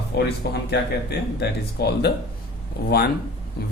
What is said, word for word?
और इसको हम क्या कहते हैं, that is called the one